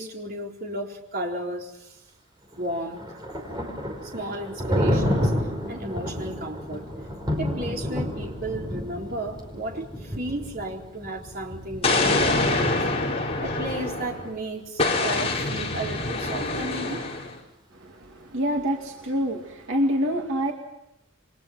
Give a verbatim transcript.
studio full of colors, warmth, small inspirations, and emotional comfort. A place where people remember what it feels like to have something without expectations. A place that makes life feel a little softer, maybe. Yeah, that's true. And you know, I